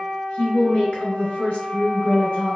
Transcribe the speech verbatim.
He will make of the first room, Granata,